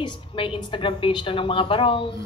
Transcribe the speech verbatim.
May Instagram page to ng mga barong.